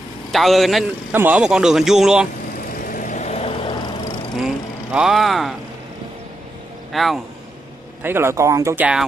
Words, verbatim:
Trời ơi, nó, nó mở một con đường hình vuông luôn. Ừ, đó. Thấy không? Thấy cái loại con cháu cha không?